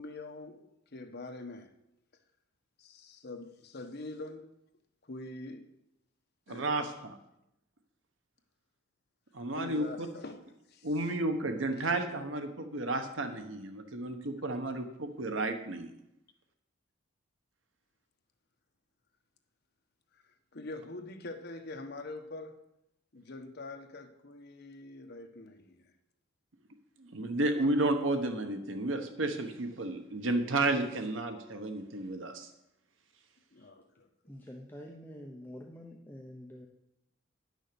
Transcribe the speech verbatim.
भूमियों के बारे में सब सबील कोई रास्ता हमारे ऊपर उम्मियों का जंठाइल का हमारे ऊपर कोई रास्ता नहीं है, मतलब उनके ऊपर हमारे ऊपर कोई राइट नहीं है। तो यहूदी कहते हैं कि हमारे ऊपर जंटाइल का कोई राइट नहीं है। They, we don't owe them anything. We are special people. Gentile cannot have anything with us. Gentile में Mormon and